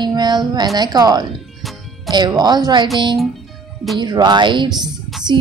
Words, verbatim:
email when I called. I was writing the right